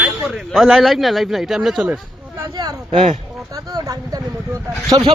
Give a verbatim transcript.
live না live না এটা এমনি চলে হ্যাঁ সব সব